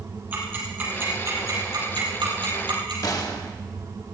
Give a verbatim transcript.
(no speech)